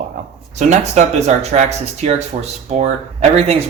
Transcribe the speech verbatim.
while. So next up is our Traxxas T R X four Sport. Everything's